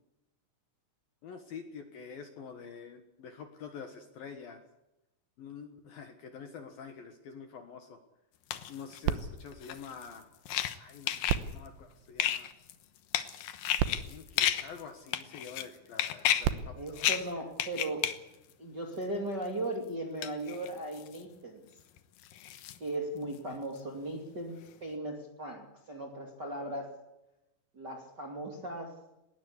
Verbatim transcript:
Un sitio que es como de, de Hot Dog de las Estrellas, mm, que también está en Los Ángeles, que es muy famoso. No sé si lo has escuchado, se llama... Ay, no, no me acuerdo, se llama... Algo así se llama la, la, la, la... Perdón, pero yo soy de Nueva York y en Nueva York hay Nathan's, que es muy famoso. Nathan's Famous Franks, en otras palabras, las famosas